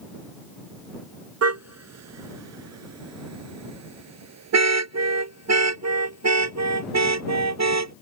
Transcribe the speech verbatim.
(no speech)